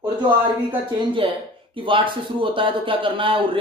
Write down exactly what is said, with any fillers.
और जो आरवी का चेंज है कि वाट से शुरू होता है तो क्या करना है,